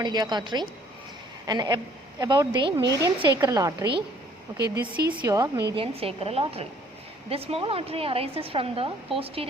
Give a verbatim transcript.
iliac artery. And ab about the median sacral artery, okay, this is your median sacral artery. This small artery arises from the posterior